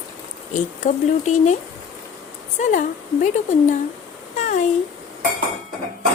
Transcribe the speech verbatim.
एक cup blue टीने. चला भेटू पुन्हा. बाय.